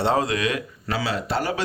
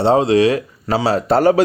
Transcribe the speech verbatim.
அதாவது நம்ம தளபதி